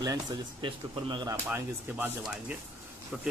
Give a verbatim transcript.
blank से जिस test paper में अगर आप आएंगे इसके बाद जब आएंगे तो